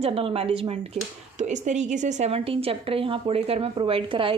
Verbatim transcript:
General management के। तो इस तरीके से सेवनटीन चैप्टर यहाँ पुणेकर में प्रोवाइड कराए